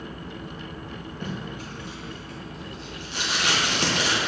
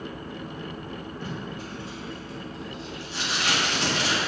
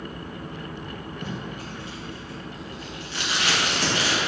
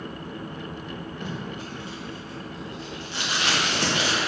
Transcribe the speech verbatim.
(no speech)